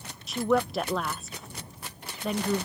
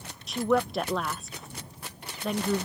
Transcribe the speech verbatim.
She wept at last, then grew